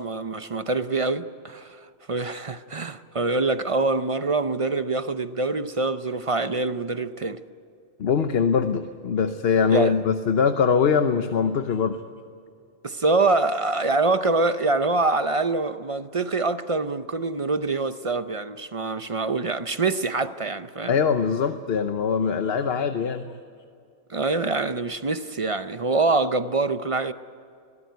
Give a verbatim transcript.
ما- مش معترف بيه قوي. فبي- فبيقول لك اول مره مدرب ياخد الدوري بسبب ظروف عائليه لمدرب تاني. ممكن برضه، بس يعني يعني بس ده كرويا مش منطقي برضه. بس هو يعني هو كان يعني هو على الاقل منطقي اكتر من كون ان رودري هو السبب. يعني مش مع مش معقول، يعني مش ميسي حتى، يعني فاهم. ايوه بالظبط، يعني ما هو اللعيب عادي يعني. ايوه يعني ده مش ميسي، يعني هو اه جبار وكل حاجه.